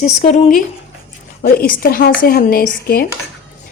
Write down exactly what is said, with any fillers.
Practice करूँगी। और इस तरह से हमने इसके